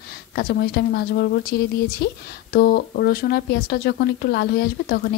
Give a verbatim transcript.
কাঁচামরিচটা আমি মাছ বরাবর চিড়ে দিয়েছি। তো রসুন আর পেঁয়াজটা যখন একটু লাল হয়ে আসবে তখন